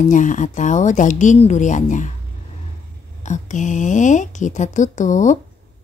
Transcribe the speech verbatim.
atau daging duriannya. Oke, kita tutup.